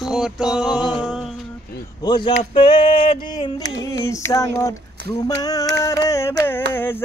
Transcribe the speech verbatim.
kotor. O jape dindi sangot tumare beza.